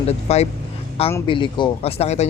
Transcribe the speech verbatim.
one oh five ang bili ko. Kasi nakita